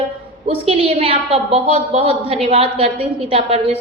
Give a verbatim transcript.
उसके लिए मैं आपका बहुत बहुत धन्यवाद करती हूँ पिता परमेश्वर।